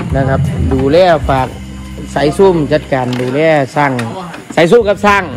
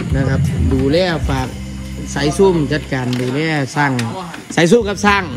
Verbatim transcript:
นะครับดูแลฝากสายซุ่มจัดการดูแลสร้างสายซุ่มกับสร้าง